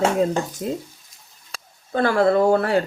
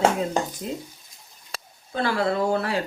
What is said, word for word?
வெந்துருச்சு. இப்போ நம்ம அதில் ஒவ்வொன்றா எடுத்து